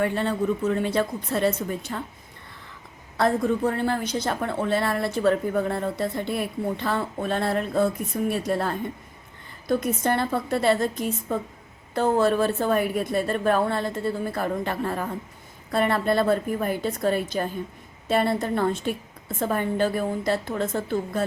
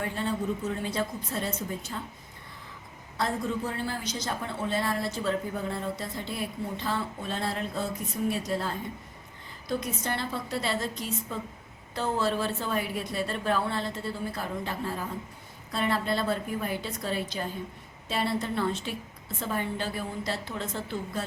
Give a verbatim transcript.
वडिलांना गुरुपौर्णिमेच्या खूप साऱ्या शुभेच्छा। आज गुरुपौर्णिमा विशेष आपण ओल्या नारळाची बर्फी बघणार आहोत। त्यासाठी एक मोठा ओला नारळ किसून घेतलेला आहे। तो किसताना फक्त त्याचं किस फक्त वरवरचं व्हाईट घेतलं आहे, तर ब्राऊन आलं तर ते तुम्ही काढून टाकणार आहात, कारण आपल्याला बर्फी व्हाईटच करायची आहे। त्यानंतर नॉनस्टिक असं भांडं घेऊन त्यात थोडंसं तूप घालून